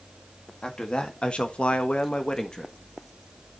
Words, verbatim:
After that, I shall fly away on my wedding trip.